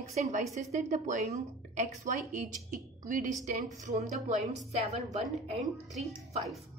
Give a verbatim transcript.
x and y says that the point xy is equidistant from the points seven, one and three, five.